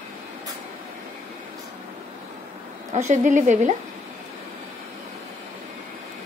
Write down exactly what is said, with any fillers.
औषध दिली बेबीला?